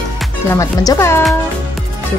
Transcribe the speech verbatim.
Selamat mencoba!